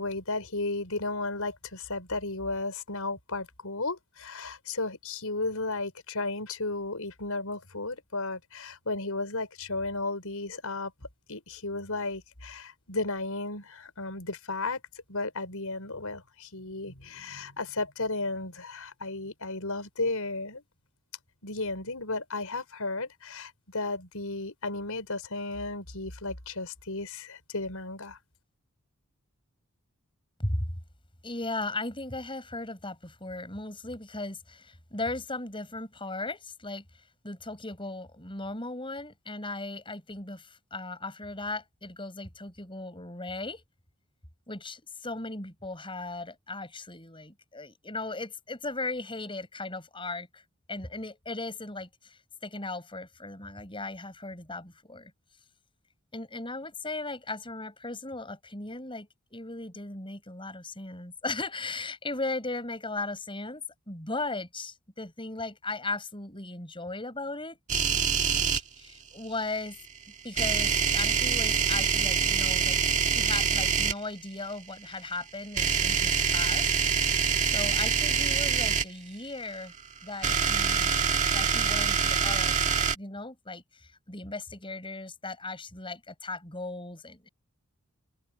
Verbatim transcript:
way that he didn't want like to accept that he was now part cool. So he was like trying to eat normal food, but when he was like throwing all these up, he he was like denying um, the fact. But at the end, well, he accepted, and i i love the the ending. But I have heard that the anime doesn't give like justice to the manga. Yeah, I think I have heard of that before, mostly because there's some different parts, like the Tokyo Ghoul normal one, and I I think bef- uh, after that it goes like Tokyo Ghoul Ray, which so many people had actually like uh, you know it's it's a very hated kind of arc, and and it, it isn't like sticking out for for the manga. Yeah, I have heard of that before. And and I would say like as for my personal opinion, like it really didn't make a lot of sense. It really didn't make a lot of sense. But the thing like I absolutely enjoyed about it was because Santi was actually like, you know, like he had like no idea of what had happened in, in his past. So I think it was like a year that he that he went to the forest, you know, like the investigators that actually like attack goals and